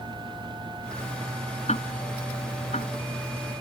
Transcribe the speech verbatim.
(no speech)